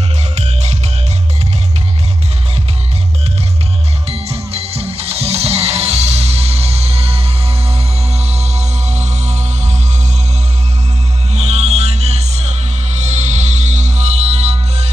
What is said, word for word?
(no speech)